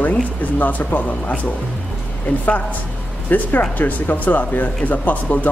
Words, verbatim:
is not a problem at all. In fact, this characteristic of tilapia is a possible